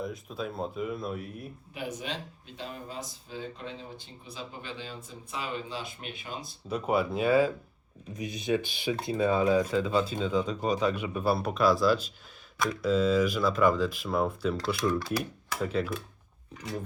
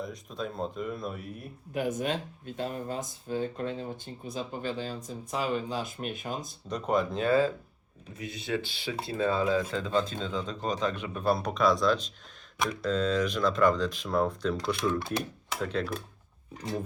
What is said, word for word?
Cześć, tutaj Motyl, no i... Dezy. Witamy Was w kolejnym odcinku zapowiadającym cały nasz miesiąc. Dokładnie. Widzicie trzy tiny, ale te dwa tiny to tylko tak, żeby Wam pokazać, że naprawdę trzymam w tym koszulki. Tak jak mówię.